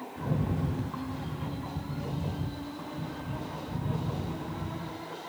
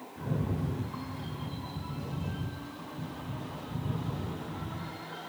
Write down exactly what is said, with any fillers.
(no speech)